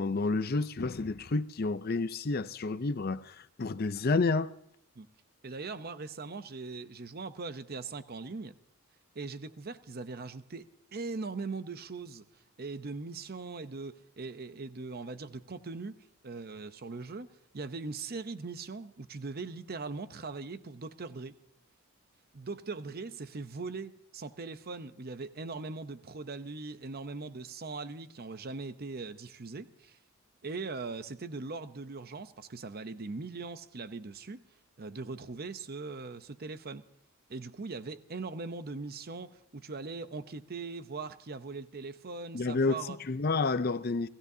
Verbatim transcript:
Dans le jeu, si tu vois, c'est des trucs qui ont réussi à survivre pour des années, hein. Mmh. Et d'ailleurs, moi, récemment, j'ai j'ai joué un peu à G T A cinq en ligne et j'ai découvert qu'ils avaient rajouté énormément de choses et de missions et de, et, et- et de on va dire, de contenu euh, sur le jeu. Il y avait une série de missions où tu devais littéralement travailler pour docteur Dre. docteur Dre s'est fait voler son téléphone où il y avait énormément de prod à lui, énormément de sang à lui qui n'ont jamais été euh, diffusés. Et euh, c'était de l'ordre de l'urgence, parce que ça valait des millions ce qu'il avait dessus, euh, de retrouver ce, euh, ce téléphone. Et du coup, il y avait énormément de missions où tu allais enquêter, voir qui a volé le téléphone, Il y avait aussi, savoir... tu vois, lors des